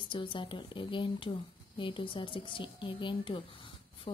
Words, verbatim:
Twos are twelve, again two, eight twos are sixteen, again two, four